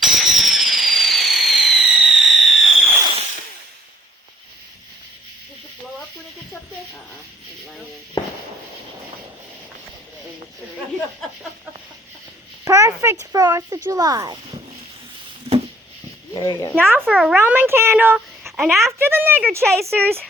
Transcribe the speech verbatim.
Blow up when it gets up there? Uh-uh. In the tree. Perfect fourth of July. There you go. Now for a Roman candle, and after the nigger chasers,